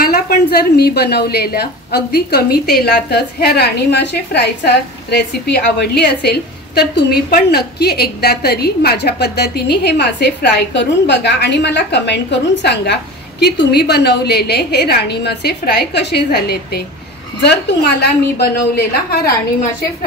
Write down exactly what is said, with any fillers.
मला पण जर मी बनवलेल्या अगदी कमी तेलातच ह्या राणी मासे फ्रायचा रेसिपी आवडली असेल तर तुम्ही पण नक्की एकदा तरी माझ्या पद्धतीने हे मासे फ्राय करून बघा आणि मला कमेंट करून सांगा की तुम्ही बनवलेले हे राणी मासे फ्राय कसे झाले ते। जर तुम्हाला मी बनवलेला हा राणी मासे